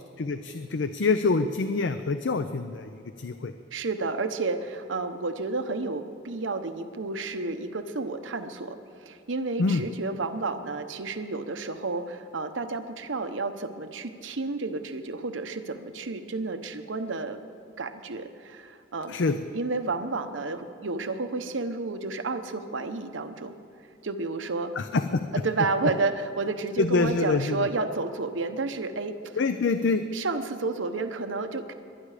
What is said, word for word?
这个这个接受经验和教训的一个机会。是的，而且呃，我觉得很有必要的一步是一个自我探索。因为直觉嗯，往往呢，其实有的时候，呃，大家不知道要怎么去听这个直觉，或者是怎么去真的直观的感觉，呃，是的，因为往往呢，有时候会陷入就是二次怀疑当中。就比如说，呃，对吧？我的我的直觉跟我是的，是的，是的，讲说要走左边，但是哎，对对对。上次走左边可能就